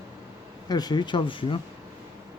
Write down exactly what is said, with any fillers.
Her şey çalışıyor.